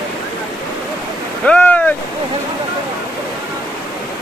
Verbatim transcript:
Hey!